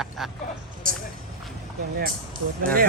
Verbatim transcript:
ตัวแรกตัวแรก